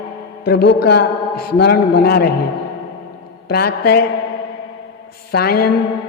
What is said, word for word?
प्रभु का स्मरण बना रहे। प्रातः, सायं